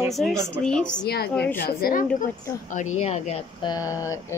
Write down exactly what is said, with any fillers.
Trouser sleeves और chiffon दुपट्टा। और ये आ गया आपका